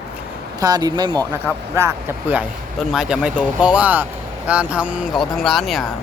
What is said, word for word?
ถ้าดินไม่เหมาะนะครับรากจะเปื่อยต้นไม้จะไม่โตเพราะว่าการทำของทางร้านเนี่ย